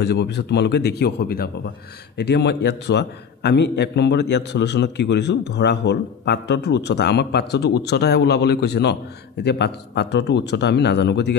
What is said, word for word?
হৈ যাব পিছত তোমালোকে দেখি অসুবিধা পাবা এতিয়া মই ইয়াত চোৱা আমি এক নম্বৰত ইয়াত সলিউশনত কি কৰিছো ধৰা হল পাত্ৰটোৰ উচ্চতা আমাক পাত্ৰটোৰ উচ্চতাহে উলাবলৈ কৈছে ন এতিয়া পাত্ৰটোৰ উচ্চতা আমি নাজানো গতিকে